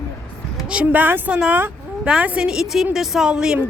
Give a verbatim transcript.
Şimdi ben sana, ben seni iteyim de sallayayım.